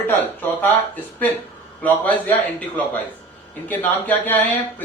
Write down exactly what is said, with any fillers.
चौथा spin clockwise या anti clockwise. इनके नाम क्या क्या हैं?